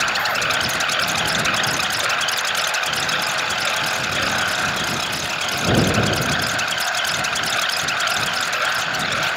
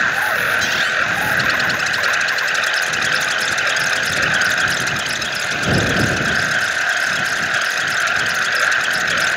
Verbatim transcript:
(no speech)